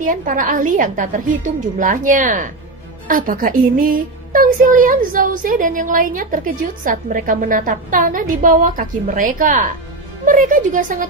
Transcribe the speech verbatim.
para ahli yang tak terhitung jumlahnya. Apakah ini? Tang Xilian, Zhao Ze, dan yang lainnya terkejut saat mereka menatap tanah di bawah kaki mereka. Mereka juga sangat